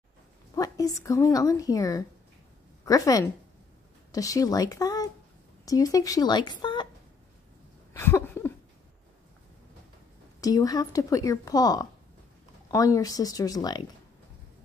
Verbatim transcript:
What is going on here? Griffin, does she like that? Do you think she likes that? Do you have to put your paw on your sister's leg?